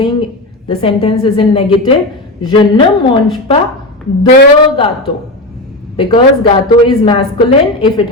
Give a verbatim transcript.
The sentence is in negative. Je ne mange pas de gâteau. Because gâteau is masculine if it